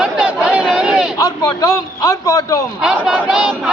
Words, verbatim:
ஆர்ப்பாட்டம் ஆர்ப்பாட்டம்